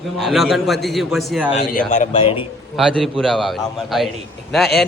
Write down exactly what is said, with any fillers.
હાલો ગણપતિજી પછી આવી જાય. અમારા બાયડી હાજરી પુરાવા આવે. ના એ